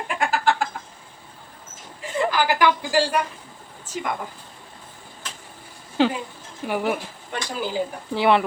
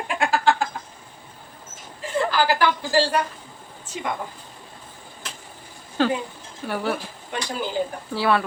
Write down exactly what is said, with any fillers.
ఆక తప్పు తెలుసా చి బాబా కొంచెం నీళ్ళేద్దాం